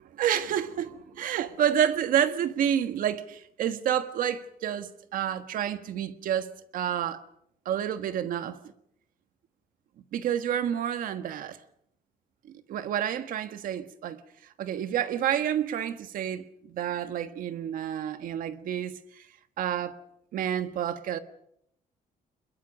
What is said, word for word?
But that's that's the thing. Like, uh, stop like just uh, trying to be just uh, a little bit enough, because you are more than that. What, what I am trying to say is like, okay, if you if I am trying to say that like in uh, in like this uh, man podcast